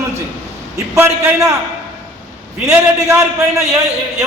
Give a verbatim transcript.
నుంచి ఇప్పటికైనా వినయ్ రెడ్డి గారి పైన